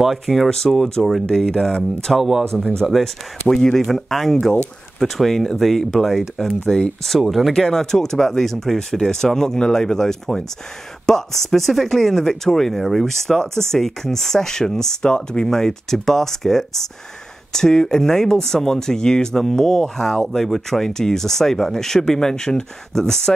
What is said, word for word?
Viking era swords, or indeed um, talwars and things like this, where you leave an angle between the blade and the sword. And again, I've talked about these in previous videos, so I'm not going to labour those points. But specifically in the Victorian era, we start to see concessions start to be made to baskets to enable someone to use them more how they were trained to use a sabre. And it should be mentioned that the